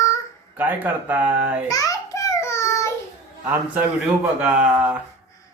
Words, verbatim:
काय करताय? आमचा व्हिडिओ बघा.